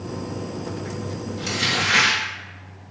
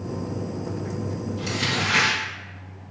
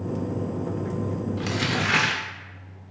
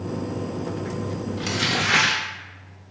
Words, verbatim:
(no speech)